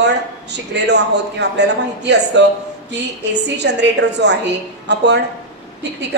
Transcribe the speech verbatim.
आपण शिकलेलो आहोत किंवा आपल्याला माहिती असतं की एसी जनरेटर जो आहे आपण ठिकठिकाणी